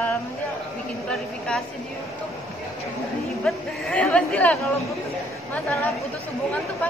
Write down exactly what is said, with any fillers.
Um, dia bikin klarifikasi di YouTube ribet. Pastilah kalau putus masalah putus hubungan tuh pasti